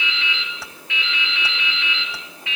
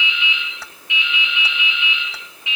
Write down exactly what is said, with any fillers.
(no speech)